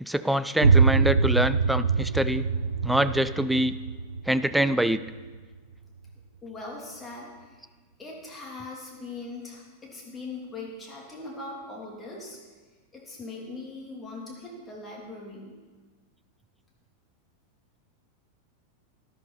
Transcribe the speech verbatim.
It's a constant reminder to learn from history, not just to be entertained by it. Well said. It has been it's been great chatting about all this. It's made me want to hit the library.